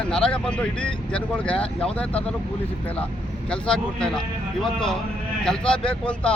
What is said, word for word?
ನರೇಗಾ ಬಂದು ಇಡೀ ಜನಗಳಿಗೆ ಯಾವುದೇ ಥರದಲ್ಲೂ ಕೂಲಿ ಸಿಗ್ತಾಯಿಲ್ಲ, ಕೆಲಸ ಕೊಡ್ತಾಯಿಲ್ಲ. ಇವತ್ತು ಕೆಲಸ ಬೇಕು ಅಂತ